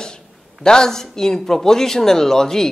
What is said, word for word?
Thus, in propositional logic,